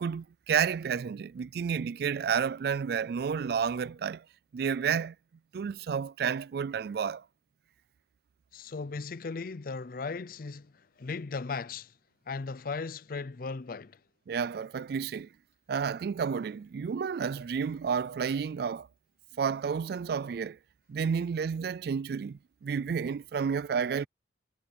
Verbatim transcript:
could carry passengers. Within a decade, aeroplanes were no longer toys. They were tools of transport and war. So basically, the riots is lit the match, and the fire spread worldwide. Yeah, perfectly said. Uh, think about it. Human has dreamed of flying of for thousands of years. Then in less than century, we went from a fragile